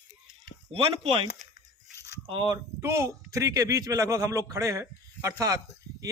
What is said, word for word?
one point और to three के बीच में लगभग हम लोग खड़े हैं, अर्थात